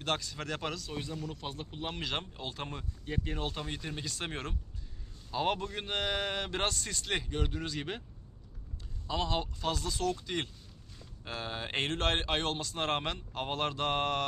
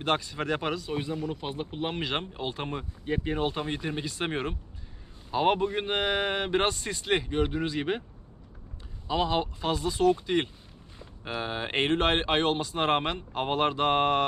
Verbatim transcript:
Bir dahaki seferde yaparız. O yüzden bunu fazla kullanmayacağım. Oltamı, yepyeni oltamı yitirmek istemiyorum. Hava bugün e, biraz sisli gördüğünüz gibi. Ama fazla soğuk değil. E, Eylül ay ayı olmasına rağmen havalar daha